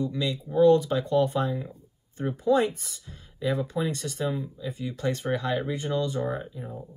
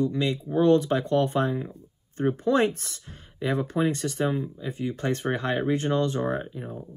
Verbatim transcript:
make worlds by qualifying through points. They have a pointing system if you place very high at regionals or, you know,